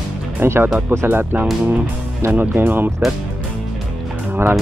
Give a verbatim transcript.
And shoutout po sa lahat ng nanood ngayon mga master. Uh, maraming